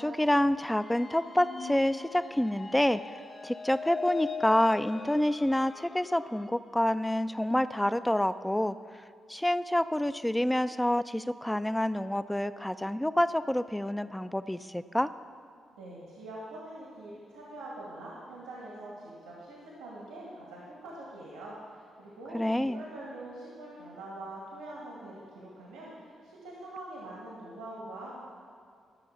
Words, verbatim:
가족이랑 작은 텃밭을 시작했는데 직접 해보니까 인터넷이나 책에서 본 것과는 정말 다르더라고. 시행착오를 줄이면서 지속 가능한 농업을 가장 효과적으로 배우는 방법이 있을까? 네, 지역 커뮤니티에 참여하거나 현장에서 직접 실습하는 게 가장 효과적이에요. 그리고 그래. 계절별로 식물 변화와 토양 상태를 기록하면 실제 상황에 맞는 노하우와